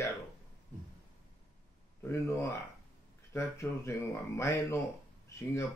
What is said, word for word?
やろうというのは、北朝鮮は前のシンガ